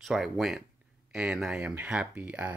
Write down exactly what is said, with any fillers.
So I went, and I am happy I